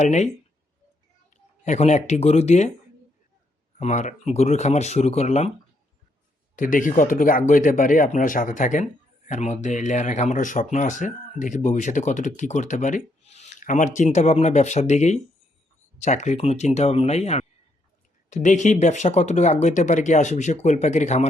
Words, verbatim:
নেই। এখন একটি গরু দিয়ে আমার গরুর খামার শুরু করলাম। তো দেখি কতটুকু আগ্রহীতে পারি, আপনারা সাথে থাকেন। এর মধ্যে লেয়ারের খামারের স্বপ্ন আছে, দেখি ভবিষ্যতে কতটুকু কী করতে পারি। আমার চিন্তাভাবনা ব্যবসার দিকেই, চাকরির কোনো চিন্তাভাবনা নাই। তো দেখি ব্যবসা কতটুকু আগ্রহীতে পারি, কি আশেপাশে কোয়েল পাখির খামার